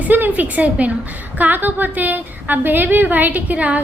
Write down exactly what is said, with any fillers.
నేను ఫిక్స్ అయిపోయాను. కాకపోతే ఆ బేబీ బయటికి రా